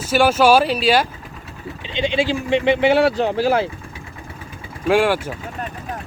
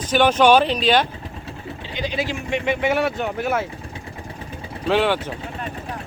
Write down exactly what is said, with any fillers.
শিলং শহর ইন্ডিয়া। এটা কি মেঘালয় রাজ্য? মেঘালয় মেঘালয় রাজ্য।